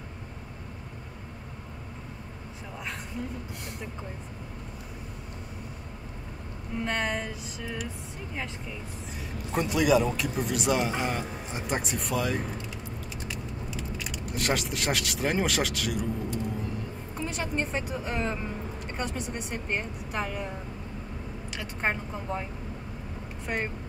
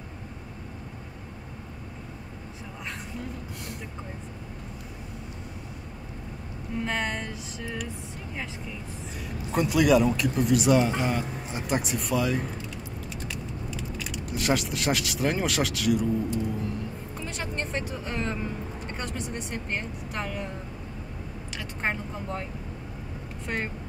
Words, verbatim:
sei lá, outra coisa. Mas sim, acho que é isso. Quando te ligaram aqui para vires à, à, à Taxify, achaste, achaste estranho ou achaste giro? O, o... Como eu já tinha feito um, aquela experiência da C P, de estar a, a tocar no comboio, foi